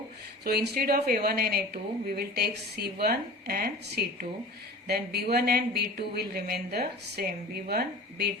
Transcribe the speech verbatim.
So instead of A one and A two, we will take C one and C two. Then B one and B two will remain the same. B one, B